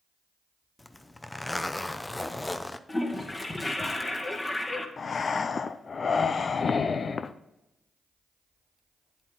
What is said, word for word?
(no speech)